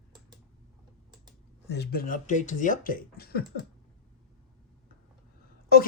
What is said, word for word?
There's been an update to the update.